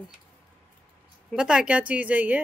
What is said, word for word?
बता क्या चीज है ये?